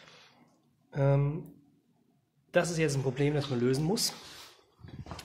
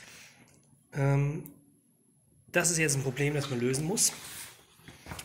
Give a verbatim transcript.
Ähm, das ist jetzt ein Problem, das man lösen muss.